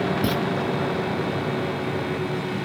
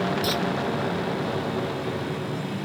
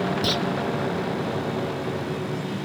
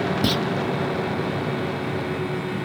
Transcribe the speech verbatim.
(no speech)